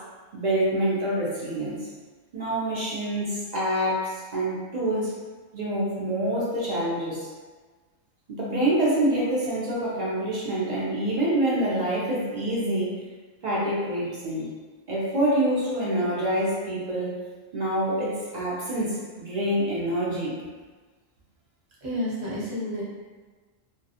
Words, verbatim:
built mental resilience. Now, machines, apps, and tools remove most the challenges. The brain doesn't get the sense of accomplishment, and even when the life is easy, fatigue creeps in. Effort used to energize people, now its absence drain energy. Yes, isn't it?